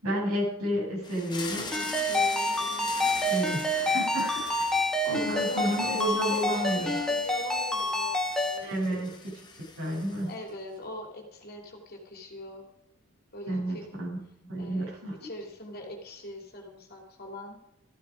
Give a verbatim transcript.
Ben etli seviyorum. Evet. Ondan sonra orada bulamıyorum. Evet, hiç güzel değil mi? Evet, o etle çok yakışıyor. Böyle Evet, hafif ben e, bayılıyorum. içerisinde ekşi, sarımsak falan.